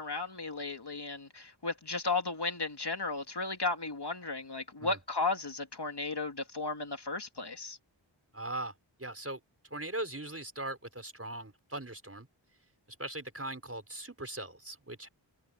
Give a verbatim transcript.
around me lately, and with just all the wind in general, it's really got me wondering, like, what mm. causes a tornado to form in the first place? Ah, yeah. So tornadoes usually start with a strong thunderstorm, especially the kind called supercells, which